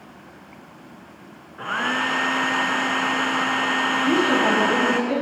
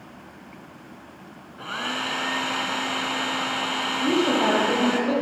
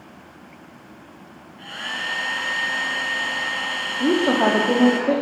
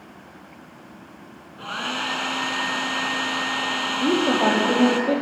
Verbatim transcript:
Listo para tu